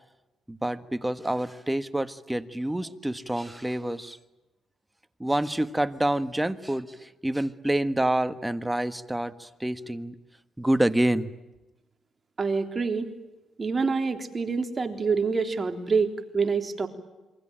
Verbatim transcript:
but because our taste buds get used to strong flavors. Once you cut down junk food, even plain dal and rice starts tasting good again. I agree. Even I experienced that during a short break when I stopped.